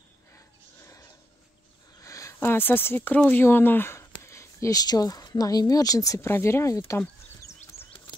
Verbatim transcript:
А со свекровью она еще на эмердженси проверяют там.